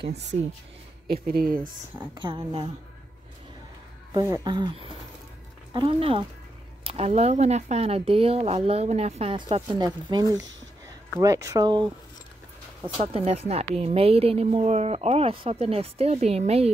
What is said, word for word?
and see if it is. I kind of, but um, I don't know. I love when I find a deal. I love when I find something that's vintage, retro, or something that's not being made anymore, or something that's still being made